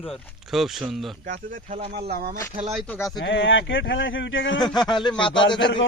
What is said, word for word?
খুব সুন্দর। গাছে যে ঠেলা মারলাম, আমার ঠেলাই তো গাছে একে ঠেলায় সে উঠে গেল।